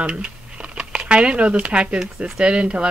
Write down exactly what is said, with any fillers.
Um, I didn't know this pack existed until I